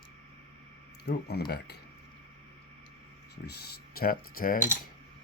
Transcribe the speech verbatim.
Oh, on the back. So we tap the tag.